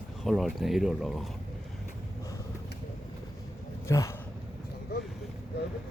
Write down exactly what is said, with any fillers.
올라갈 때는 이리 올라가고. 자.